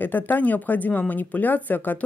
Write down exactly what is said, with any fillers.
Это та необходимая манипуляция, которая